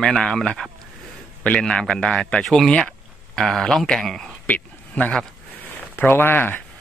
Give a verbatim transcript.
แม่น้ำนะครับไปเล่นน้ำกันได้แต่ช่วงนี้ล่องแก่งปิดนะครับเพราะว่า